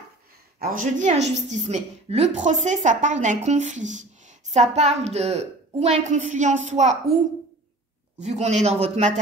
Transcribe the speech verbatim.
Alors, je dis injustice, mais le procès, ça parle d'un conflit. Ça parle de ou un conflit en soi, ou, vu qu'on est dans votre matériel,